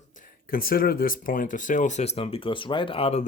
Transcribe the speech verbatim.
Consider this point of sale system because right out of